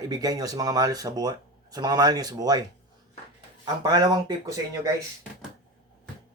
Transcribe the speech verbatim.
ibigay nyo sa mga mahal sa buhay, sa mga mahal nyo sa buhay. Ang pangalawang tip ko sa inyo guys,